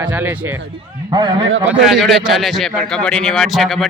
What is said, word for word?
ચાલે છે બધા જોડે ચાલે છે પણ કબડ્ડી ની વાત છે. કબડ્ડી